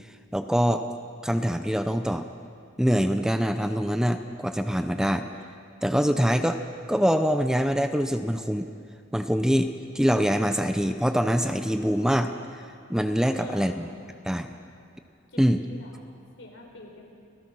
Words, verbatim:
แล้วก็คำถามที่เราต้องตอบเหนื่อยเหมือนกันนะทำตรงนั้นนะกว่าจะผ่านมาได้แต่ก็สุดท้ายก็ก็พอพอมันย้ายมาได้ก็รู้สึกมันคุ้มมันคุ้มที่ที่เราย้ายมาสายทีเพราะตอนนั้นสายทีบูมมากมันแลกกับอะไรได้อืมสี่ห้าปี